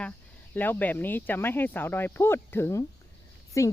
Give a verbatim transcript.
แล้วแบบนี้จะไม่ให้สาวดอยพูดถึงสิ่ง